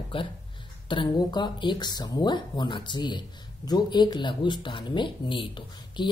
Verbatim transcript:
कर तरंगों का एक समूह होना चाहिए जो एक लघु स्थान में निहित हो कि